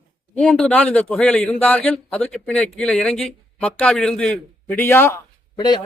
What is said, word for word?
மூன்று நாள் இந்த குகையில இருந்தார்கள். அதற்கு பின்னே கீழே இறங்கி மக்காவிலிருந்து விடியா விடை